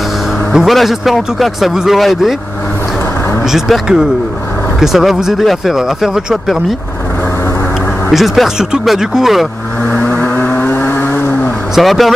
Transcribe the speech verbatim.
Donc voilà, j'espère en tout cas que ça vous aura aidé. J'espère que, que ça va vous aider à faire, à faire votre choix de permis. Et j'espère surtout que bah, du coup, euh, ça va permettre